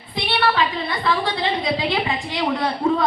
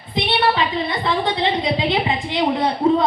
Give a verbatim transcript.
cinema படத்துல சமூகத்துல மிகப்பெரிய பிரச்சனையை உருவா